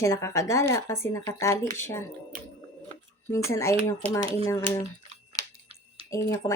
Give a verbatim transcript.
siya nakakagala kasi nakatali siya. Minsan ayaw niya kumain ng ano, ayaw niya kumain